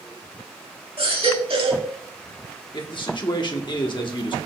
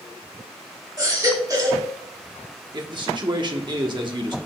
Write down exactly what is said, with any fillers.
If the situation is as you described,